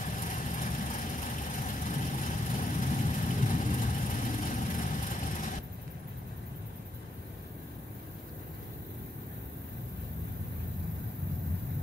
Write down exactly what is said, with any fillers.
(no speech)